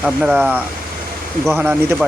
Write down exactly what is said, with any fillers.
আপনারা গহনা নিতে পারেন।